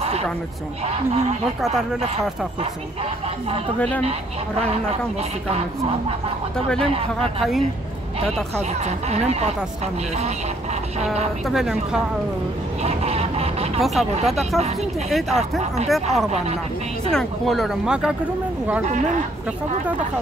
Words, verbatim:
ոստիկանություն, որ կատարվել է խարդախություն, տվել եմ ռայոնական ոստիկանություն, տվել եմ քաղաքային դատախազություն, ունեմ պատասխաններ, տվել եմ գլխավոր դատախազություն, այդ արդեն այնտեղ աղվանն է, սրանք բոլորը մակագրում են, ուղարկում են գլխավոր դատախազություն։